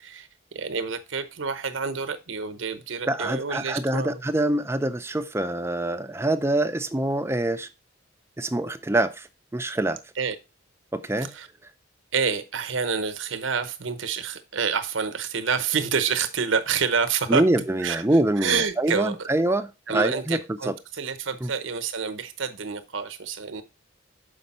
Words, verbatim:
يعني بدك كل واحد عنده رأي وبده يبدي لأ رأيه هاد ه ويولّج هذا هذا معه. هذا م هذا بس شوف آه، هذا اسمه إيش، اسمه اختلاف مش خلاف، إيه، أوكي؟ إيه، أحيانًا الخلاف بينتج اخ آآ عفوًا الاختلاف بينتج اختلا خلافات. مية بالمية مية بالمية كمان أيوه، أيوه، لمّا أيوه أنت هيك تكون بالضبط. تختلف إمم، فبتلاقي مثلًا بيحتد النقاش مثلًا